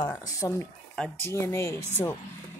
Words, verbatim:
uh, some a D N A. So